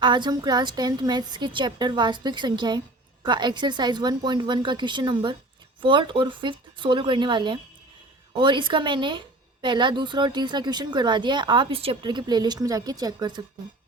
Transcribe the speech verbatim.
आज हम class tenth maths के चैप्टर वास्तविक संख्याएं का एक्सरसाइज वन पॉइंट वन का क्वेश्चन नंबर फोर्थ और फिफ्थ सोल्व करने वाले हैं। और इसका मैंने पहला, दूसरा और तीसरा क्वेश्चन करवा दिया है। आप इस चैप्टर की प्लेलिस्ट में जाके चेक कर सकते हैं।